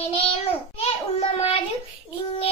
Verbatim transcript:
ഉമ്മമാരും